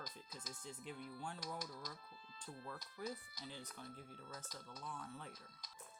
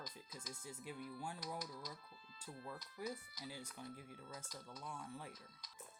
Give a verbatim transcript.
perfect because it's just giving you one row to work, to work with, and then it's going to give you the rest of the lawn later.